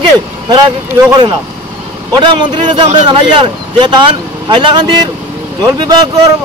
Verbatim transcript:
তারা ইয়ে করে না। ওটা মন্ত্রীর কাছে আমরা জানাই আর যে তান হাইলাকান্দির জল বিভাগের